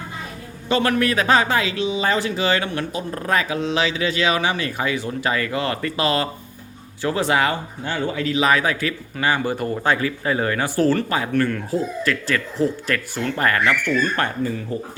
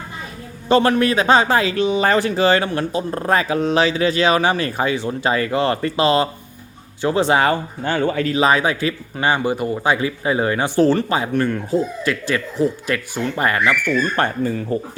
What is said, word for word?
ก็มันมีแต่ภาคใต้อีกแล้วเช่นเคยนะเหมือนต้นแรกกันเลยทีเดียวนะนี่ใครสนใจก็ติดต่อโชเฟอร์สาวนะหรือว่า ไอ ดี ไลน์ใต้คลิปนะเบอร์โทรใต้คลิปได้เลยนะศูนย์ แปด หนึ่ง หก เจ็ด เจ็ด หก เจ็ด ศูนย์ แปดนะศูนย์ แปด หนึ่ง หก